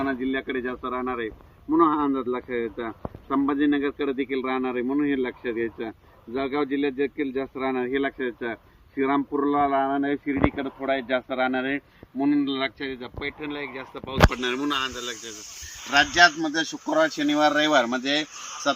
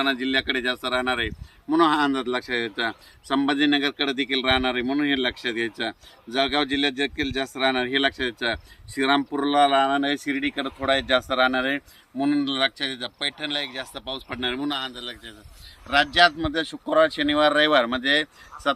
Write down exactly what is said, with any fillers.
जिल्ह्याकडे जास्त राहणार आहे म्हणून हा अंदाज लक्षात घ्यायचा, संभाजीनगरकडे देखील राहणार आहे म्हणून हे लक्षात घ्यायचं, जळगाव जिल्ह्यात देखील जास्त राहणार हे लक्षात घ्यायचं, श्रीरामपूरला राहणार आहे, शिर्डीकडे थोडा जास्त राहणार आहे म्हणून लक्षात घ्यायचं, पैठणला एक जास्त पाऊस पडणार आहे म्हणून हा अंदाज लक्षात घ्यायचा। राज्यात मध्ये शुक्रवार शनिवार रविवार म्हणजे